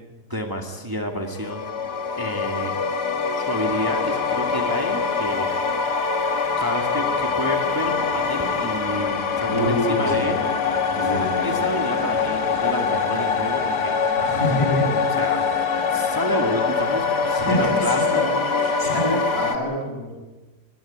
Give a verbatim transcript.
demasiada presión, eh, su habilidad es creo que la E, que cada vez que, que puede ver y está por encima de él, esa habilidad para mí es de las mejores del juego, porque, o sea, sale a volar, digamos, se la aplasta,